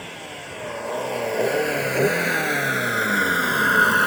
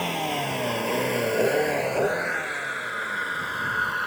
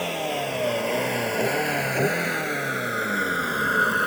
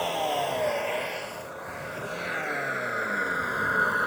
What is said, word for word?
(no speech)